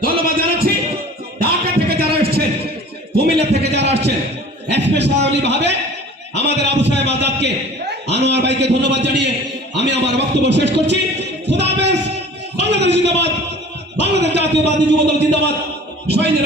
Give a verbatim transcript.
ধন্যবাদ জানাচ্ছি ঢাকা থেকে যারা আসছেন, কুমিল্লা থেকে যারা আসছেন, স্পেশালি ভাবে আমাদের আবু সাহেব আজাদকে, আনোয়ার ভাইকে ধন্যবাদ জানিয়ে আমি আমার বক্তব্য শেষ করছি। খুদা হাফেজ। বাংলাদেশ জিন্দাবাদ, বাংলাদেশ জাতীয়তাবাদী যুবদল জিন্দাবাদ।